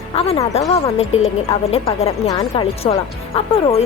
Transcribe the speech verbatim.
അവൻ അഥവാ വന്നിട്ടില്ലെങ്കിൽ അവന്റെ പകരം ഞാൻ കളിച്ചോളാം. അപ്പോൾ റോയ്